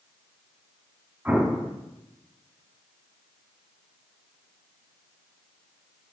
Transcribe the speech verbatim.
(no speech)